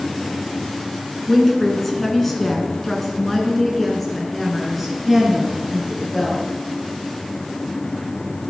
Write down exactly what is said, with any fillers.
Winfried's heavy staff thrust mightily against the hammers, handle, and fell.